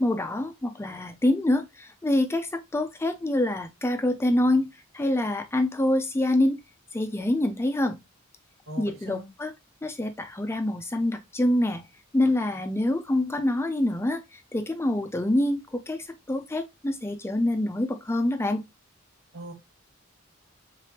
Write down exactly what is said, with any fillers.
màu đỏ hoặc là tím nữa, vì các sắc tố khác như là carotenoid hay là anthocyanin sẽ dễ nhìn thấy hơn. Diệp lục á, nó sẽ tạo ra màu xanh đặc trưng nè, nên là nếu không có nó đi nữa thì cái màu tự nhiên của các sắc tố khác nó sẽ trở nên nổi bật hơn đó bạn.